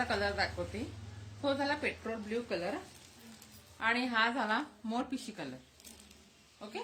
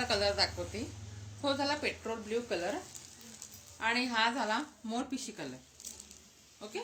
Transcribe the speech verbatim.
Colour दाखवते. तो झाला पेट्रोल ब्ल्यू कलर आणि हा झाला मोरपिशी कलर. ओके.